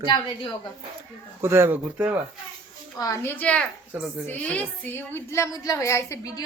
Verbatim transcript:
যাও রেডি হও কোথায় যাবে ঘুরতে যাবা নিজে সি সি উইডলা মুইডলা হয়ে আইছে ভিডিও